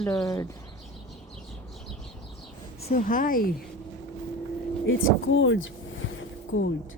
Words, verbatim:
Lord. So hi. It's cold. Cold.